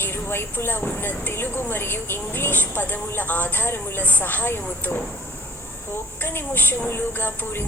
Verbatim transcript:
ఇరువైపులా ఉన్న తెలుగు మరియు ఇంగ్లీష్ పదముల ఆధారముల సహాయముతో ఒక్క నిమిషములోగా పూరించ